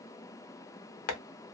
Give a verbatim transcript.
(no speech)